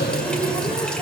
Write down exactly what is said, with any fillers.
(no speech)